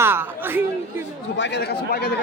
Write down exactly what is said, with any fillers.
সবাইকে দেখা সবাইকে দেখা